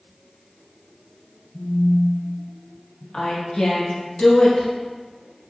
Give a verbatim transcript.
I can do it.